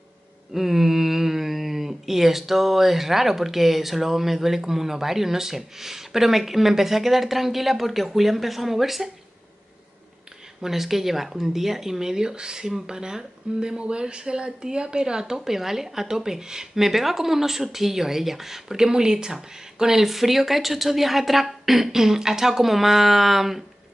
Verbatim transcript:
Mm, y esto es raro porque solo me duele como un ovario, no sé. Pero me, me empecé a quedar tranquila porque Julia empezó a moverse. Bueno, es que lleva un día y medio sin parar de moverse la tía, pero a tope, ¿vale? A tope. Me pega como unos sustillos ella, porque es muy lista. Con el frío que ha hecho estos días atrás, ha estado como más...